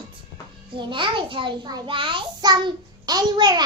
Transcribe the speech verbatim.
You know it's healthy, right? Some anywhere